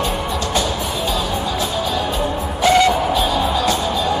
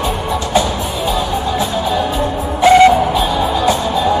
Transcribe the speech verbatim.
(no speech)